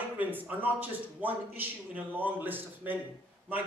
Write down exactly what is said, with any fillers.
Migrants are not just one issue in a long list of many.